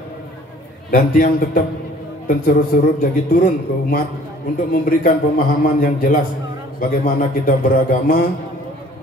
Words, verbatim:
Dan tiang tetap tensurut-surut jadi turun ke umat untuk memberikan pemahaman yang jelas bagaimana kita beragama,